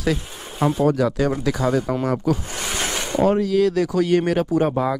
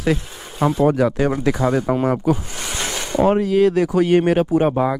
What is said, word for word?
से हम पहुंच जाते हैं। दिखा देता हूं मैं आपको। और ये देखो, ये मेरा पूरा बाग